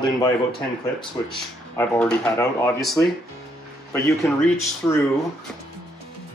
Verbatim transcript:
in by about ten clips, which I've already had out obviously, but you can reach through